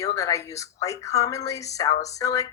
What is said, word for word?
that I use quite commonly, salicylic,